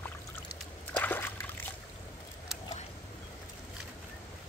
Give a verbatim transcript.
(no speech)